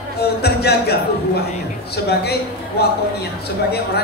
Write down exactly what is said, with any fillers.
uh, terjaga uhuwahnya sebagai watoniyah, sebagai orang